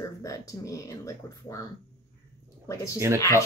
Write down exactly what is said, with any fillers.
serve that to me in liquid form. Like, it's just in a cup,